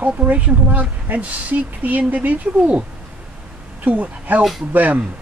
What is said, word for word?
corporation go out and seek the individual to help them